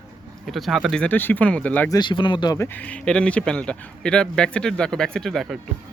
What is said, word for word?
এটা হচ্ছে হাতার ডিজাইনটা শিফনের মধ্যে, লাক্সারি শিফনের মধ্যে হবে। এটা নিচে প্যানেলটা, এটা ব্যাক সাইডের দেখো, ব্যাক সাইডের দেখো একটু,